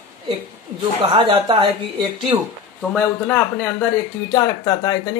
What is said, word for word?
एक जो कहा जाता है कि एक्टिव, तो मैं उतना अपने अंदर एक्टिविटी रखता था, इतनी